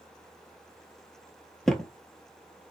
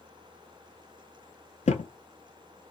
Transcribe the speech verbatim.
(no speech)